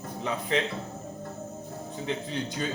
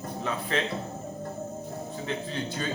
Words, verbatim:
l'a fait sur des études de Dieu